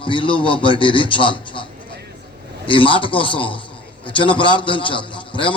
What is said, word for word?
పిలువబడిరి చాలు. ఈ మాట కోసం చిన్న ప్రార్థన చేద్దాం. ప్రేమ